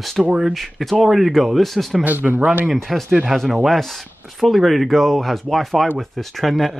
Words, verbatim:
storage. It's all ready to go. This system has been running and tested, has an O S, it's fully ready to go, has Wi-Fi with this TrendNet